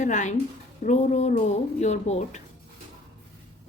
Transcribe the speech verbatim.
rhyme, row, row, row your boat.